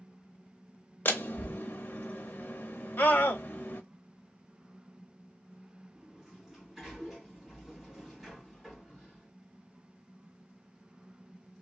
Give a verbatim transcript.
Ah!